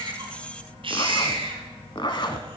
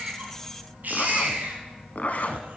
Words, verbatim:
(no speech)